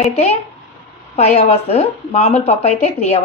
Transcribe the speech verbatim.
అయితే five hours, మామూలు పప్పు అయితే త్రీ అవర్స్